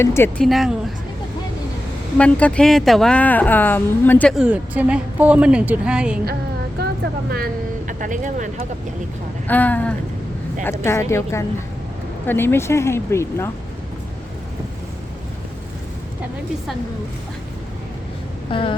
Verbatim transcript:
เป็นเจ็ดที่นั่งมันก็เท่แต่ว่ามันจะอืดใช่ไหมเพราะว่ามัน หนึ่งจุดห้า เองก็จะประมาณอัตราเร่งประมาณเท่ากับยาริสคอร์นะคะอัตราเดียวกันตอนนี้ไม่ใช่ไฮบริดเนาะแต่ไม่มีซันรูฟ